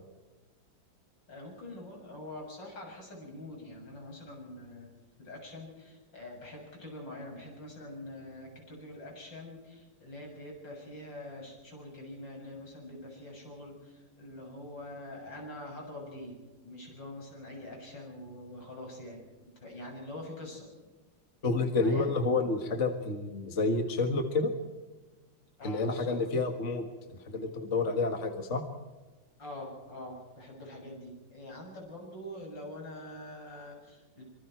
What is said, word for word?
آه، ممكن نقول هو بصراحة على حسب المود. يعني أنا مثلا آه، في الأكشن آه، بحب كاتيجوري معينة. بحب مثلا آه، كاتيجوري الأكشن اللي هي بيبقى فيها ش- شغل جريمة، اللي هي مثلا بيبقى فيها شغل اللي هو أنا هضرب ليه، مش اللي هو مثلا أي أكشن وخلاص يعني. يعني اللي هو في قصة. شغل الجريمه اللي معايا. هو الحاجه ال- زي شيرلوك كده، اللي هي اه الحاجه اللي بالظبط. فيها غموض، الحاجه اللي انت بتدور عليها على حاجه، صح؟ اه اه بحب الحاجات دي. إيه عندك برضو لو انا